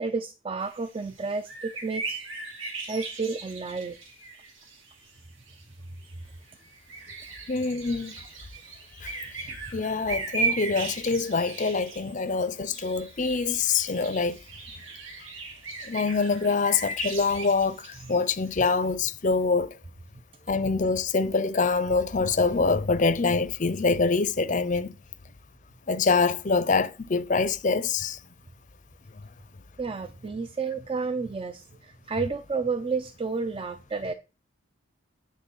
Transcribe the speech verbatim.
that spark of interest, it makes life feel alive. Hmm. Yeah, I think curiosity is vital. I think I'd also store peace, you know, like lying on the grass after a long walk, watching clouds float. I mean, those simple, calm, no thoughts of work or deadline, it feels like a reset. I mean, a jar full of that would be priceless. Yeah, peace and calm, yes. I do probably store laughter